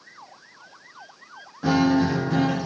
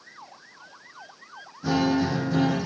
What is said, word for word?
(no speech)